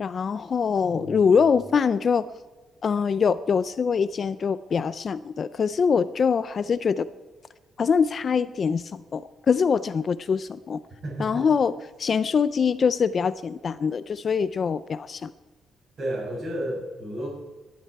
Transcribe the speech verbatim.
然后卤肉饭就，嗯、有有吃过一间就比较像的，可是我就还是觉得好像差一点什么，可是我讲不出什么。然后咸酥鸡就是比较简单的，就所以就比较像。对啊，我觉得卤肉